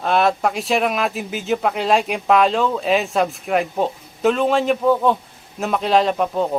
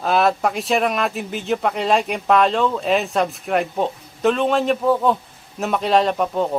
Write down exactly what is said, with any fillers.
At pakishare ang ating video, pakilike and follow and subscribe po. Tulungan niyo po ako na makilala pa po ako